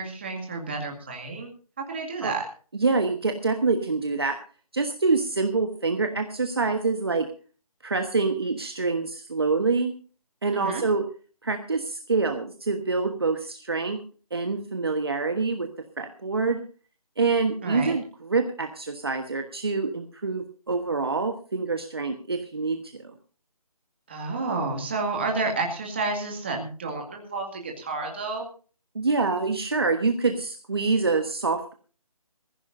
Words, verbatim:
strength for better play. How can I do Uh, that? yeah, you get definitely can do that. Just do simple finger exercises like pressing each string slowly, and Mm-hmm. also practice scales to build both strength and familiarity with the fretboard. And use a Right. grip exerciser to improve overall finger strength if you need to. Oh, so are there exercises that don't involve the guitar though? Yeah, sure. You could squeeze a soft